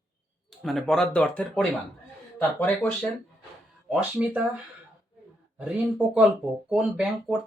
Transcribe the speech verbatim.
মানে বরাদ্দ অর্থের পরিমাণ। তারপরে কোশ্চেন, অস্মিতা ঋণ প্রকল্প কোন ব্যাংক